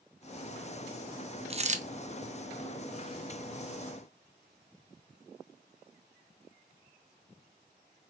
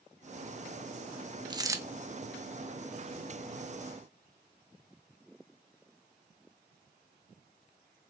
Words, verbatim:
(no speech)